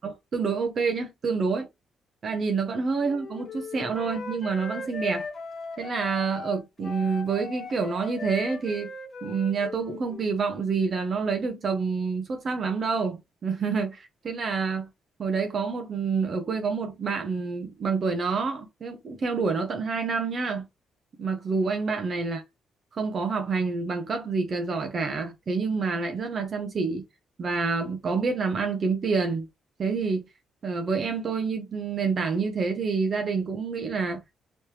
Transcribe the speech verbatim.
nó tương đối ok nhé, tương đối là nhìn nó vẫn hơi hơi có một chút sẹo thôi nhưng mà nó vẫn xinh đẹp. Thế là ở với cái kiểu nó như thế thì nhà tôi cũng không kỳ vọng gì là nó lấy được chồng xuất sắc lắm đâu. Thế là hồi đấy có một ở quê có một bạn bằng tuổi nó, thế cũng theo đuổi nó tận hai năm nhá. Mặc dù anh bạn này là không có học hành bằng cấp gì cả giỏi cả, thế nhưng mà lại rất là chăm chỉ và có biết làm ăn kiếm tiền. Thế thì ờ, với em tôi như nền tảng như thế thì gia đình cũng nghĩ là